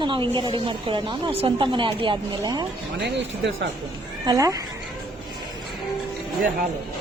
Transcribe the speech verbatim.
ನಾವು ಹಿಂಗೆ ರೆಡಿ ಮಾಡ್ಕೊಳ್ಳೋಣ ನಾವು ಸ್ವಂತ ಮನೆ ಆಗಿ ಆದ್ಮೇಲೆ ಮನೆಗೆ ಇಷ್ಟಿದ್ರೆ ಸಾಕು ಅಲ್ಲ. ಇದೇ ಹಾಲು